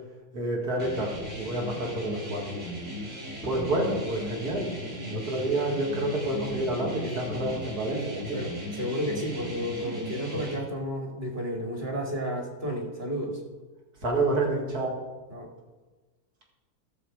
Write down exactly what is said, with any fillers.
eh, te haré caso y voy a pasar por el acuario. Pues bueno, pues genial. El otro día yo creo que podemos seguir hablando y quizás nos vemos en Valencia. Seguro que sí, porque cuando quieran por acá estamos disponibles. Muchas gracias, Tony. Saludos. Saludos, René. Chao.